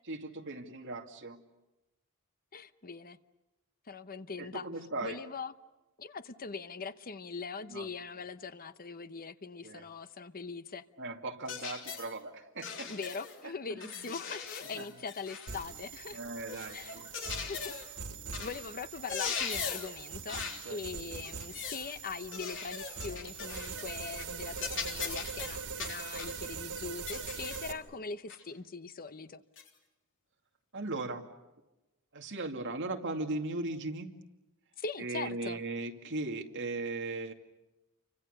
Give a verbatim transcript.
Sì, tutto bene, ti ringrazio. Bene, sono E tu contenta. come stai? Volevo io tutto bene, grazie mille. Oggi è Ah, una bella giornata devo dire, quindi bene. sono sono felice. Eh, un po' accaldati, però vabbè. Vero, verissimo. È iniziata l'estate. Eh, dai, sì. Volevo proprio parlarti di un argomento, Certo. ehm, se hai delle tradizioni comunque della tua famiglia, sia nazionali che religiose, eccetera, come le festeggi di solito? Allora, eh, sì, allora, allora parlo delle mie origini, Sì, certo. eh, che eh,